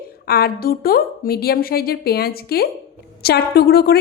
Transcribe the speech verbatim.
আর দুটো মিডিয়াম সাইজের পেঁয়াজকে চার টুকরো করে